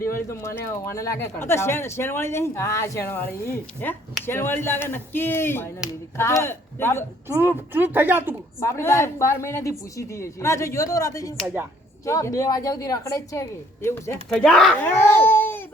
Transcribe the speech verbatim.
દિવાળી તો મને ઓને લાગે કરતા આ તો શેરવાળી નહીં હા શેરવાળી હે શેરવાળી લાગે નક્કી ફાઇનલી બાપ ચૂપ ચૂપ થઈ જા તું બાપડી બાર મહિનાથી પૂછી દીએ છે ના જો જો તો રાતે સજા બે વાગ્યા સુધી રખડે જ છે કે એવું છે સજા